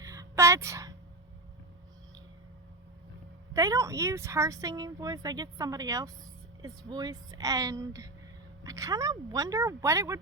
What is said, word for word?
But they don't use her singing voice. They get somebody else's voice, and I kind of wonder what it would